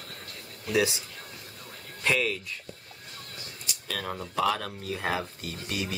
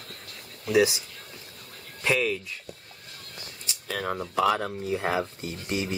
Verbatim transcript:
this page, and on the bottom you have the B B